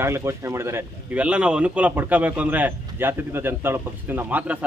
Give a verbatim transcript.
ಆಗಲೇ ಘೋಷಣೆ ಮಾಡಿದ್ದಾರೆ. ಇವೆಲ್ಲ ನಾವು ಅನುಕೂಲ ಪಡ್ಕೋಬೇಕು ಅಂದ್ರೆ ಜಾತ್ಯತೀತ ಜನತಾದಳ ಪಕ್ಷದಿಂದ ಮಾತ್ರ